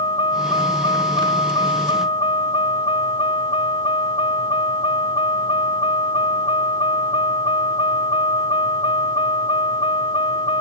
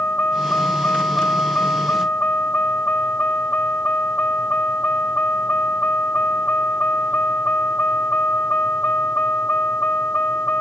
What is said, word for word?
(no speech)